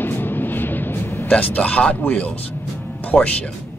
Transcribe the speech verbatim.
That's the Hot Wheels Porsche